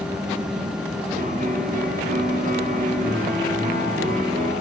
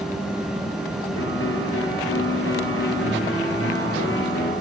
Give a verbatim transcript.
(no speech)